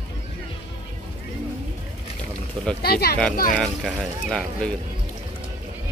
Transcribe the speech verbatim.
ทำธุรกิจการงานก็ให้ราบรื่น